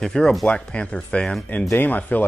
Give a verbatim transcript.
If you're a Black Panther fan, and Dame, I feel like